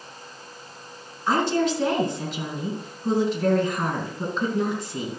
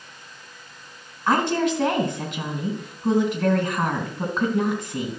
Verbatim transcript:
"I dare say," said Johnny, who looked very hard, but could not see.